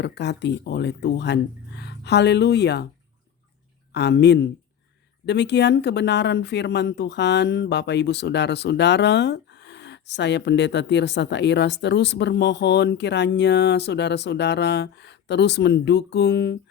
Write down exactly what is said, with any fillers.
diberkati oleh Tuhan. Haleluya. Amin. Demikian kebenaran firman Tuhan. Bapak, Ibu, Saudara-saudara, saya Pendeta Tirsa Tairas terus bermohon kiranya saudara-saudara terus mendukung